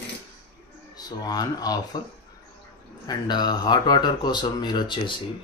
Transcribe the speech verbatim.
So on off. And hot water కోసం మీరు వచ్చేసి